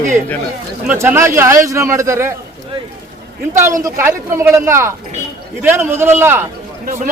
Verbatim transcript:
ಚೆನ್ನಾಗಿ ಆಯೋಜನೆ ಮಾಡಿದ್ದಾರೆ. ಇಂಥ ಒಂದು ಕಾರ್ಯಕ್ರಮಗಳನ್ನ ಇದೇನು ಮೊದಲಲ್ಲ,